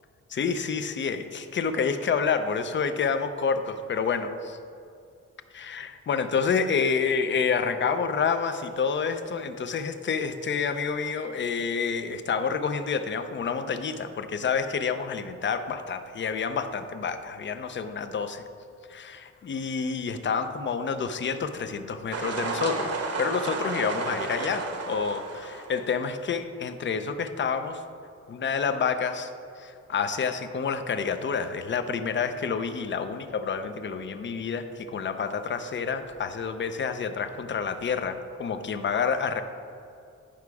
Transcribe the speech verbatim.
Sí, sí, sí, es que lo que hay es que hablar, por eso ahí quedamos cortos, pero bueno. Bueno, entonces eh, eh, arrancábamos ramas y todo esto. Entonces este, este amigo mío eh, estábamos recogiendo y ya teníamos como una montañita, porque esa vez queríamos alimentar bastante y habían bastantes vacas, habían no sé, unas doce y estaban como a unos doscientos trescientos metros de nosotros, pero nosotros íbamos a ir allá. O, el tema es que entre eso que estábamos, una de las vacas hace así como las caricaturas. Es la primera vez que lo vi y la única probablemente que lo vi en mi vida, que con la pata trasera hace dos veces hacia atrás contra la tierra, como quien va a agarrar,